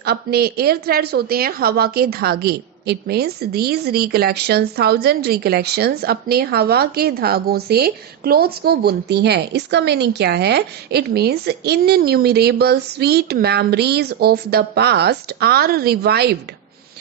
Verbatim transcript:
अपने air threads होते हैं हवा के धागे। It means these recollections, thousand recollections अपने हवा के धागों से क्लोथ्स को बुनती हैं। इसका मीनिंग क्या है? It means innumerable sweet memories of the past are revived